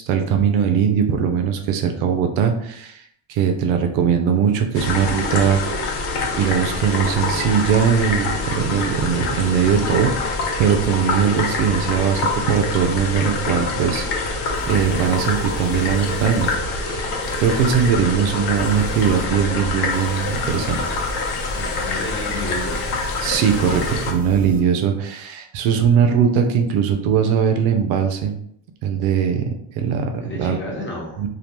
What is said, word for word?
está el Camino del Indio, por lo menos que es cerca a Bogotá, que te la recomiendo mucho, que es una ruta, digamos que muy sencilla en, en, en, en medio de todo, pero con un nivel de exigencia básico para todo el mundo, en el cual pues eh, van a sentir también la montaña. Creo que el senderismo es una, una actividad bien, bien, bien, bien interesante. Sí, correcto, el Camino del Indio, eso, eso es una ruta que incluso tú vas a ver el embalse, el de el la, De la- Chingate, no.